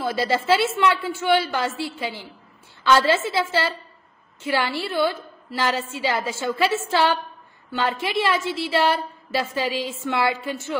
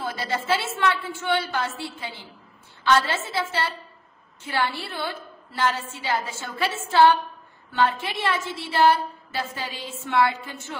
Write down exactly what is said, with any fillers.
د دفتری سمارت کنترل بازدید کنین. آدرس دفتر کرانی رود، نارسیده د شوکت استاپ، مارکت یاجی دیدار، دفتری سمارت کنترل.